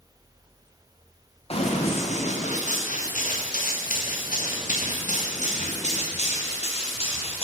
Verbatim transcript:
(no speech)